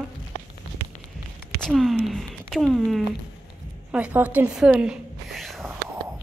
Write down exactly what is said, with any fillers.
Tschum, tschum. Oh, ich brauche den Föhn.